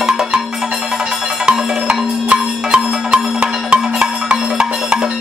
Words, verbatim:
(no speech)